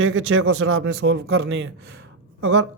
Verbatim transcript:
छः के छः क्वेश्चन आपने सोल्व करनी है। अगर